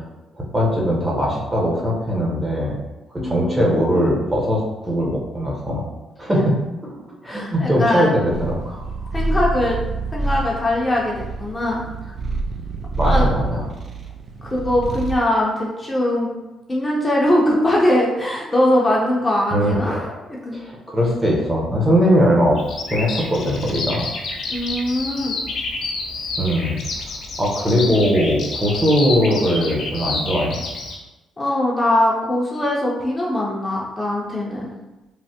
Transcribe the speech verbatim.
닭발집은 다 맛있다고 생각했는데 그 정체 모를 버섯국을 먹고 나서 좀 약간 피하게 되더라고. 생각을 생각을 달리하게 됐구나. 맞아 난 맞아. 그거 그냥 대충 있는 재료 급하게 넣어서 만든 거 아니나? 음 그- 그럴 수도 있어. 손님이 얼마 없긴 했었거든 거기가. 음, 음. 아 그리고 고수를 별로 안 좋아해. 어, 나 고수에서 비누 맛나, 나한테는.